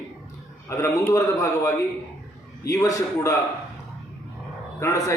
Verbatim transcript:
ಅದರ ಮುಂದುವರೆದ ಭಾಗವಾಗಿ ಈ ವರ್ಷ ಕೂಡ ಕನ್ನಡ ಸಾಹಿತ್ಯ